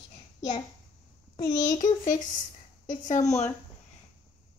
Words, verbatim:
Yes. We need to fix it some more.